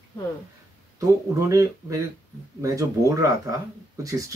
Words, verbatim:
तो उन्होंने मेरे मैं जो बोल रहा था कुछ हिस्ट्री